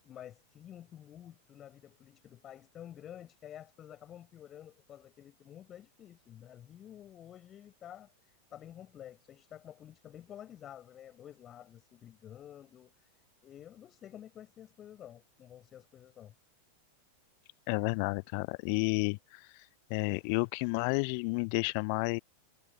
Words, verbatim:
mas cria um tumulto na vida política do país tão grande que aí as coisas acabam piorando por causa daquele tumulto, é difícil. O Brasil hoje está tá bem complexo. A gente está com uma política bem polarizada, né? Dois lados, assim, brigando. Eu não sei como é que vai ser as coisas, não. Como vão ser as coisas, não. É verdade, cara. E, é, e o que mais me deixa mais